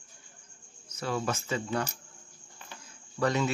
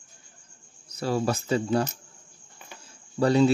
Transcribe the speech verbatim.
So busted na. Bali hindi